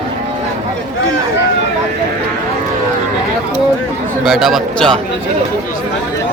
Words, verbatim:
বেটা বাচ্চা